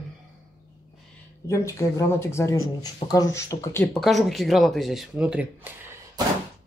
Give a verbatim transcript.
Идемте-ка я гранатик зарежу лучше. Покажу, что, какие, покажу, какие гранаты здесь внутри.